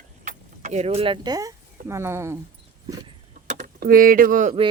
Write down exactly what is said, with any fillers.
ఎరువులు అంటే మనం వేడి